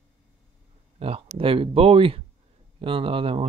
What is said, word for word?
Ja, David Bowie. Ja, da, den var